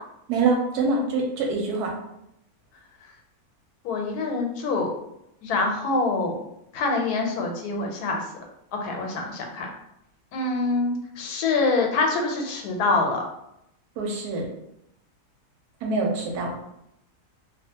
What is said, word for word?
没了，真的就就一句话。我一个人住，然后看了一眼手机，我吓死了。OK，我想想看，嗯，是他是不是迟到了？不是，他没有迟到。